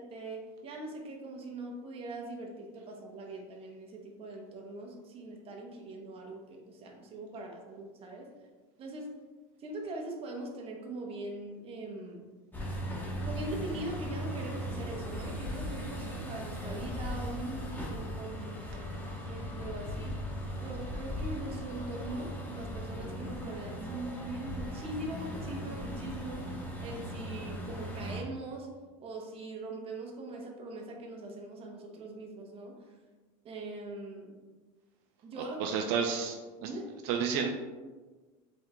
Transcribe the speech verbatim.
ya no sé qué, como si no pudieras divertirte, pasarla bien también en ese tipo de entornos sin estar ingiriendo algo que pues, sea nocivo para la salud, ¿sabes? Entonces, siento que a veces podemos tener como bien, eh, como bien definido que ya no queremos hacer eso, ¿no? Queremos hacer para nuestra vida o un tiempo, algo así. Pero creo que no son como las personas que nos rodean son muchísimo, muchísimo, muchísimo en si como caemos o si rompemos como esa promesa que nos hacemos a nosotros mismos, ¿no? Eh, yo... O sea, estás, estás diciendo...